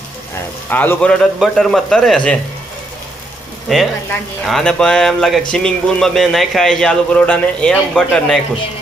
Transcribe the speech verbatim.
આલુ પરોઠા બટરમાં તરે છે હે આને પણ એમ લાગે સ્વિમિંગ પુલમાં બે નાખ્યા છે આલુ પરોઠાને એમ બટર નાખ્યું